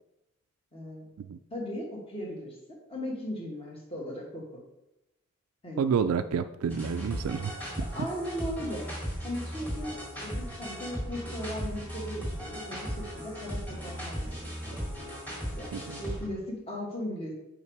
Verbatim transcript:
Eee, Hı hı. tabii okuyabilirsin ama ikinci üniversite olarak oku. Hani Hobi olarak yap dediler değil mi sana? aynen öyle. Hani çünkü lütfen konuşmayı seven ve seviyorsan bir şekilde para kazanman gerekiyor. Yani o klasik altın bilezik